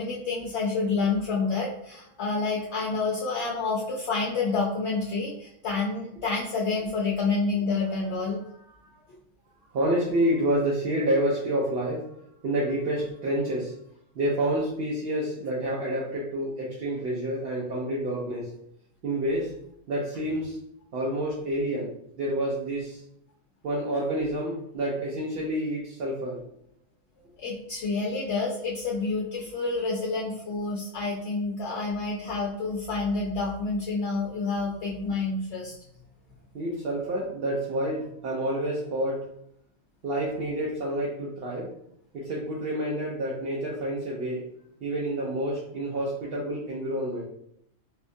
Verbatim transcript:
many things I should learn from that. Uh, like, and also I am off to find the documentary. Thank, thanks again for recommending that and all. Honestly, it was the sheer diversity of life in the deepest trenches. They found species that have adapted to extreme pressure and complete darkness in ways that seems almost alien. There was this one organism that essentially eats sulfur. It really does. It's a beautiful, resilient force. I think I might have to find that documentary now. You have piqued my interest. Eat sulfur? That's wild. I'm always thought life needed sunlight to thrive. It's a good reminder that nature finds a way, even in the most inhospitable environment.